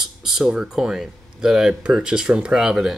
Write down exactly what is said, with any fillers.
silver coin that I purchased from Provident.